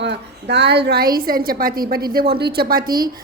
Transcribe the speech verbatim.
uh, dal, rice and chapati. But if they want to eat chapati,